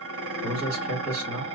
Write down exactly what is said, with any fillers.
Roses campus now.